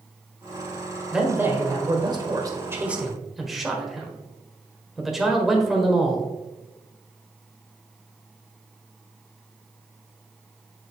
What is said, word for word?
Then they that were best horsed chased him and shot at him. But the child went from them all,